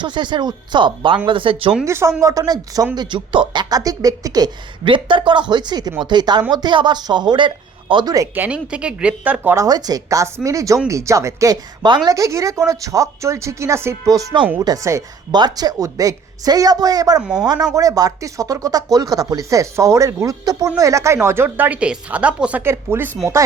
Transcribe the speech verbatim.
শেষের উৎসব। বাংলাদেশের জঙ্গি সংগঠনের সঙ্গে যুক্ত একাধিক ব্যক্তিকে গ্রেপ্তার করা হয়েছে ইতিমধ্যেই। তার মধ্যে আবার শহরের অদূরে ক্যানিং থেকে গ্রেপ্তার করা হয়েছে কাশ্মীরি জঙ্গি জাভেদকে। বাংলাকে ঘিরে কোনো ছক চলছে কিনা সেই প্রশ্নও উঠেছে, বাড়ছে উদ্বেগ। সেই আবহে এবার মহানগরে বাড়তি সতর্কতা কলকাতা পুলিশের। শহরের গুরুত্বপূর্ণ এলাকায় নজরদারিতে সাদা পোশাকের পুলিশ মোতায়েন